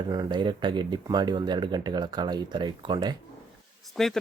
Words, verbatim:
ಡೈರೆಕ್ಟಾಗಿ ಡಿಪ್ ಮಾಡಿ ಒಂದೆರಡು ಗಂಟೆಗಳ ಕಾಲ ಈ ಥರ ಇಟ್ಕೊಂಡೆ. ಸ್ನೇಹಿತರೆ